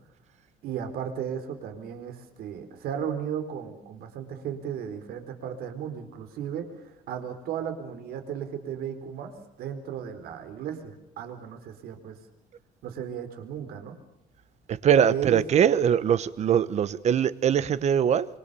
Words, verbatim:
Y aparte de eso, también este, se ha reunido con, con bastante gente de diferentes partes del mundo, inclusive adoptó a la comunidad L G T B I Q más dentro de la iglesia, algo que no se hacía, pues, no se había hecho nunca, ¿no? Espera, espera, De ¿qué? ¿Los, los, los L- LGTB what?